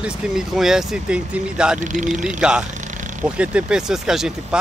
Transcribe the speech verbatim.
Aqueles que me conhecem têm intimidade de me ligar, porque tem pessoas que a gente